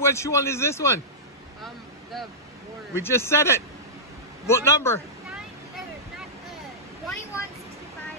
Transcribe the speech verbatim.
Which one is this one? Um, the border. We just said it. What number? twenty-one sixty-five.